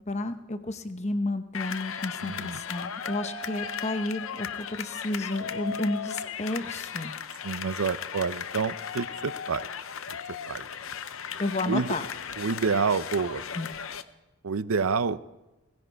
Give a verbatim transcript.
para eu conseguir manter a minha concentração. Eu acho que é para ir, é o que eu preciso. Eu, eu me disperso. Sim, mas olha, olha, então o que, que você faz? O que, que você faz? Eu vou anotar. O, o ideal, boa. O ideal